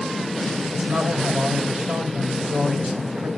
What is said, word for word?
Mother had already shown him the stories